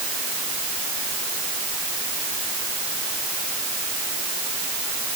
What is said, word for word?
(no speech)